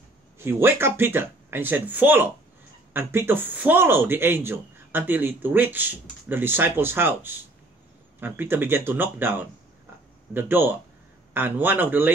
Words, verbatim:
He waked up Peter and said, follow. And Peter followed the angel until it reached the disciples' house. And Peter began to knock down the door. And one of the